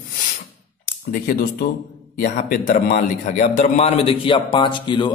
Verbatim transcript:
देखिए दोस्तों यहाँ पे दरमान लिखा गया। अब दरमान में देखिए आप पांच किलो